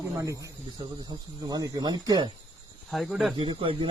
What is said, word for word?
মালিক বিচারপতি শামসুদ্দিন মালিক মালিককে হাইকোর্টের যিনি কয়েকদিন